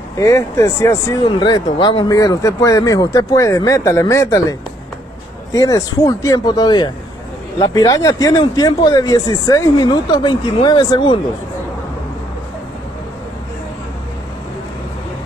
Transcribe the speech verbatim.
Este sí ha sido un reto. Vamos, Miguel, usted puede, mijo, usted puede. Métale, métale. Tienes full tiempo todavía. La piraña tiene un tiempo de dieciséis minutos veintinueve segundos.